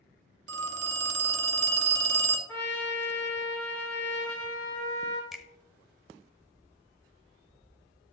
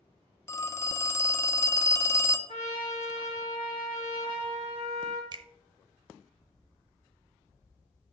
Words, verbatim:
(no speech)